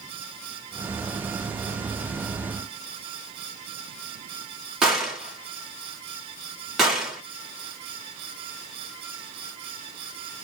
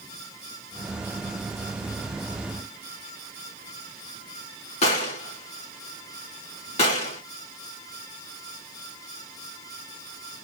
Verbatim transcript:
(no speech)